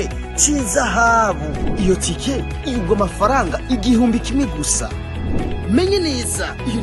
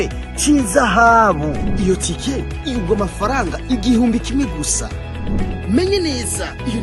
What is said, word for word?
cy'izahabu. Iyo tike igwa amafaranga igihumbi kimwe gusa. Menye neza iyo